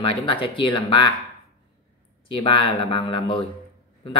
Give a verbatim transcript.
mà chúng ta sẽ chia làm ba, chia ba là bằng là mười. Chúng ta